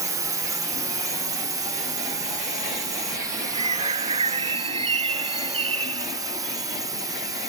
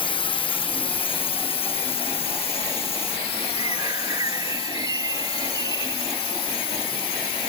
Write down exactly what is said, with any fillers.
(no speech)